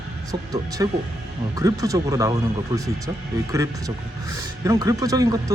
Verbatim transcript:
속도 최고 어, 그래프적으로 나오는 거 볼 수 있죠. 여기 그래프적으로 이런 그래프적인 것도